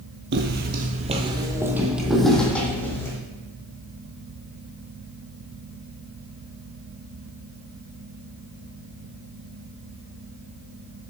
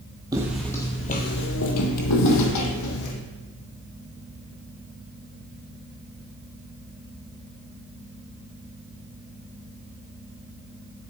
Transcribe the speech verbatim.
(no speech)